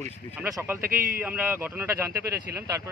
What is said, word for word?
আমরা সকাল থেকেই আমরা ঘটনাটা জানতে পেরেছিলাম, তারপর